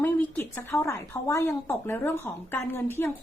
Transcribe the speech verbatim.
ไม่วิกฤตสักเท่าไหร่เพราะว่ายังตกในเรื่องของการเงินที่ยัง